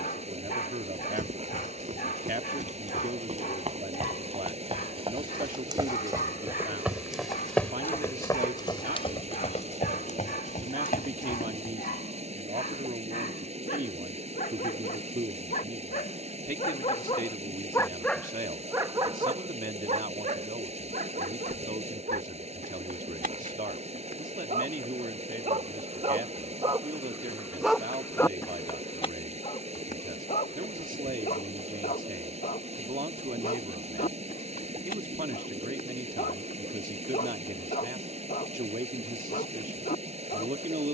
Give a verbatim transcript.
Whenever heard of afterward, was captured and killed in the woods by Mister Black, but no special food of it could be found. Finding that his slave was not eating the meat carefully, the master became uneasy, and offered a reward to anyone who could give a clue of his movement. Take them into the state of Louisiana for sale. But some of the men did not want to go with him, and he put those in prison until he was ready to start. This led many who were in favor of Mister Gaffney to feel that there had been foul play by Doctor Ray, the contestant. There was a slave named James Hay, who belonged to a neighbor of Matthew's. He was punished a great many times because he could not get his master, which awakened his suspicion. And looking a little